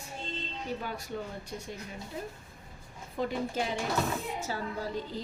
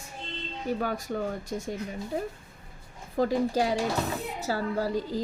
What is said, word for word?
ఈ బాక్స్లో వచ్చేసి ఏంటంటే ఫోర్టీన్ క్యారెట్స్ చాంద్వాలి